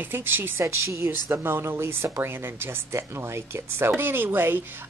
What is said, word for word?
I think she said she used the Mona Lisa brand and just didn't like it. So, but anyway,